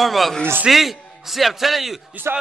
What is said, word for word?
Warm up, you see? See, I'm telling you. You saw